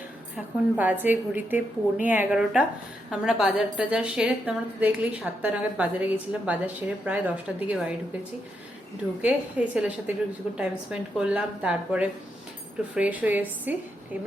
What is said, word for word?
এখন বাজে ঘড়িতে পৌনে এগারোটা। আমরা বাজার টাজার সেরে, তোমরা তো দেখলেই সাতটা নাগাদ বাজারে গেছিলাম, বাজার সেরে প্রায় দশটার দিকে বাড়ি ঢুকেছি। ঢুকে এই ছেলের সাথে একটু কিছুক্ষণ টাইম স্পেন্ড করলাম, তারপরে একটু ফ্রেশ হয়ে এসেছি।